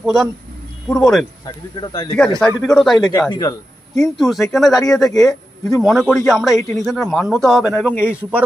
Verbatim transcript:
প্রধান পূর্ব রেল ঠিক আছে, সার্টিফিকেটও তাই লেখা আছে। কিন্তু সেখানে দাঁড়িয়ে থেকে যদি মনে করি যে আমরা এই ট্রেনিং সেন্টার মান্যতা হবে না এবং এই সুপার